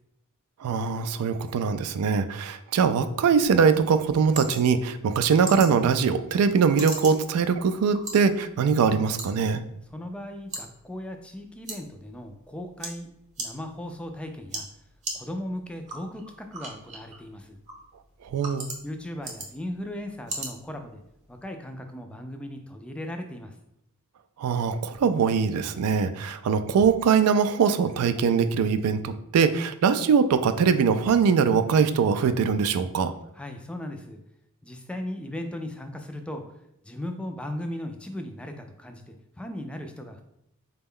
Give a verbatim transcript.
ああ、そういうことなんですね。じゃあ若い世代とか子供たちに昔ながらのラジオ、テレビの魅力を伝える工夫って何がありますかね？その場合、学校や地域イベントでの公開生放送体験や子ども向けトーク企画が行われています。ほう。YouTuber やインフルエンサーとのコラボで若い感覚も番組に取り入れられています。ああ、コラボいいですね。あの、公開生放送を体験できるイベントって、ラジオとかテレビのファンになる若い人は増えてるんでしょうか？はい、そうなんです。実際にイベントに参加すると、自分も番組の一部になれたと感じてファンになる人が